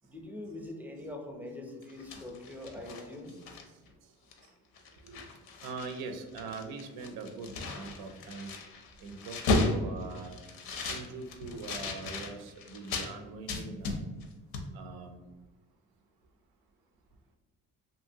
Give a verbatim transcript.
Did you visit any of the major cities, Tokyo, I assume? Uh, yes, uh, we spent a good amount of time in Tokyo. Uh, Shinjuku uh, was the unwinding. Uh, um,